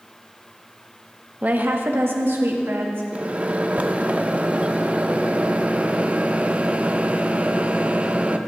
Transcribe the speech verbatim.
Lay half a dozen sweetbreads.